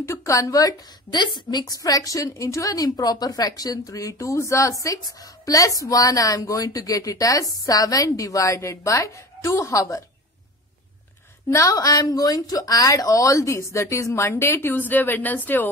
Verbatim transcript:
to convert this mixed fraction into an improper fraction. three twos are six plus one, I am going to get it as seven divided by two hour. Now I am going to add all these, that is Monday, Tuesday, Wednesday,